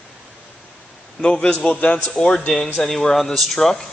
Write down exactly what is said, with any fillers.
No visible dents or dings anywhere on this truck.